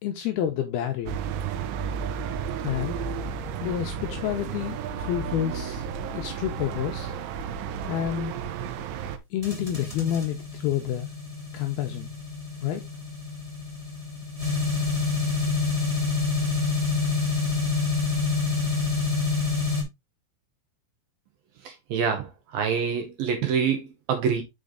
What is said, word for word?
instead of the barrier. And the spirituality fulfills its true purpose and uniting the humanity through the compassion, right? Yeah, I literally agree.